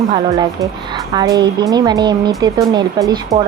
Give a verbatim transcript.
ভালো লাগে। আর এই দিনই মানে এমনিতে তো নেল পালিশ পরা